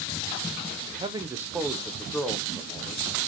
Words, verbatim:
Having disposed of the girls for the moment,